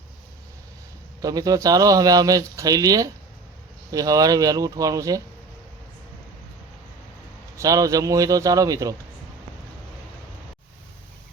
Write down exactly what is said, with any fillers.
તો મિત્રો ચાલો હવે અમે ખાઈ લઈએ, એ સવારે વહેલું ઉઠવાનું છે. ચાલો જમવું હોય તો ચાલો મિત્રો.